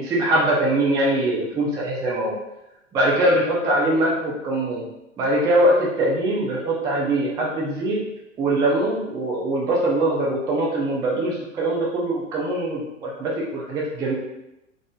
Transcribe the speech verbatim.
نسيب حبة تانيين يعني الفول صحيح زي ما هو. بعد كده بنحط عليه الملح والكمون. بعد كده وقت التقديم بنحط عليه حبة زيت والليمون والبصل الأخضر والطماطم والبقدونس والكلام ده كله والكمون والحاجات والحاجات الجميلة.